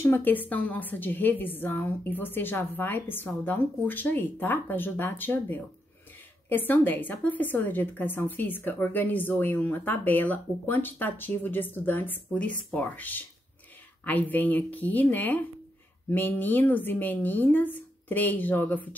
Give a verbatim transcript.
Última questão nossa de revisão, e você já vai, pessoal, dar um curso aí, tá? Para ajudar a tia Bel. Questão dez. A professora de Educação Física organizou em uma tabela o quantitativo de estudantes por esporte. Aí vem aqui, né? Meninos e meninas, três jogam futebol.